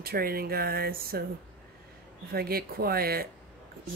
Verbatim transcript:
training, guys, so if I get quiet,